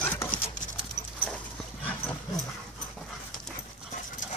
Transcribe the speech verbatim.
(no speech)